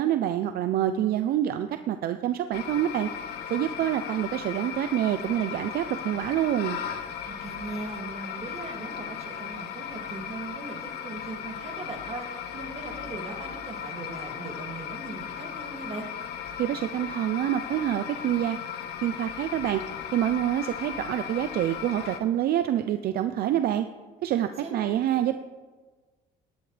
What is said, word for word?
nè bạn, hoặc là mời chuyên gia hướng dẫn cách mà tự chăm sóc bản thân đó bạn, sẽ giúp á là tăng được cái sự gắn kết nè, cũng như là giảm cái áp lực hiệu quả luôn. Được nha, mình biết á là nếu mà bác sĩ tâm thần phối hợp truyền thông với những cái kênh chuyên khoa khác các bạn ơi, nhưng mà biết là cái điều đó có giúp cho họ được là được đồng nghiệp với nhiều cách hơn như vậy. Khi bác sĩ tâm thần á, mà phối hợp với các chuyên gia chuyên khoa khác đó bạn, thì mọi người á sẽ thấy rõ được cái giá trị của hỗ trợ tâm lý á trong việc điều trị tổng thể nè bạn. Cái sự hợp tác này á ha giúp